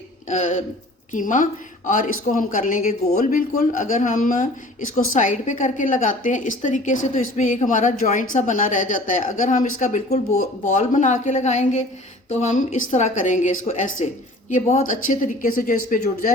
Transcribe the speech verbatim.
कीमा और इसको हम कर लेंगे गोल बिल्कुल। अगर हम इसको साइड पे करके लगाते हैं इस तरीके से तो इसमें एक हमारा जॉइंट सा बना रह जाता है। अगर हम इसका बिल्कुल बॉल बना के लगाएंगे तो हम इस तरह करेंगे इसको ऐसे, ये बहुत अच्छे तरीके से जो इस पे जुड़ जाए।